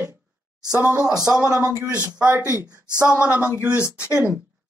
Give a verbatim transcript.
Some among, someone among you is fatty. Someone among you is thin.